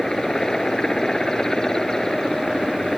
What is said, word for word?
(no speech)